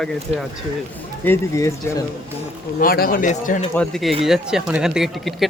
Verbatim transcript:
গেছে আছে এইদিকে এসছে। আমরা এখন স্টেশনের পর দিকে এগিয়ে যাচ্ছি। এখন এখান থেকে টিকিট কেটে